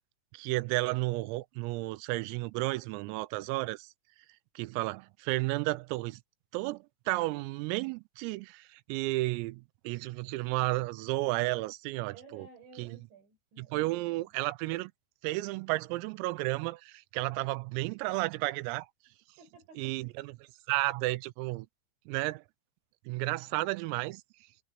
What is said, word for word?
que é dela no, Ro- no Serginho Groisman, no Altas Horas, que fala Fernanda Torres, totalmente e, e tipo, tira uma zoa ela assim, ó, tipo, Aham, eu, que, eu sei, eu que foi sei. um, ela primeiro fez um, participou de um programa que ela tava bem pra lá de Bagdá e dando risada e tipo, né, engraçada demais.